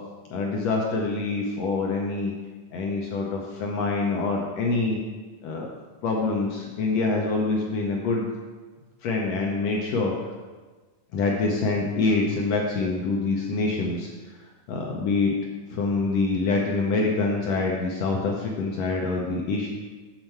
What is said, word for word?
uh, disaster relief or any any sort of famine or any uh, problems, India has always been a good friend and made sure that they send aids and vaccine to these nations, uh, be it from the Latin American side, the South African side, or the Asian